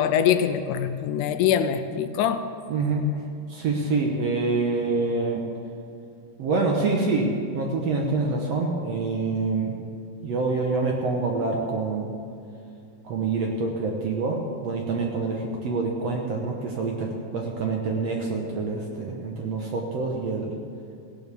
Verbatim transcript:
Horaria que me correspondería, ¿me explico? Uh-huh. Sí, sí. Eh, bueno, sí, sí. No, tú tienes, tienes razón. Eh, yo, yo, yo me pongo a hablar con, con mi director creativo, bueno, y también con el ejecutivo de cuentas, ¿no? Que es ahorita básicamente el nexo entre, el, este, entre nosotros y el